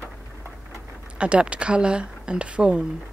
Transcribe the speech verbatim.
Adapt color and form.